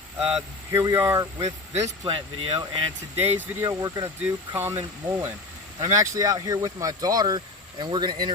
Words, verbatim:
Uh, here we are with this plant video, and in today's video we're going to do common mullein. And I'm actually out here with my daughter, and we're going to